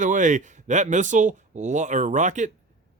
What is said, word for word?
the way, that missile or rocket